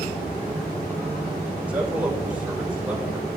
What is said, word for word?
Is that full of servants left?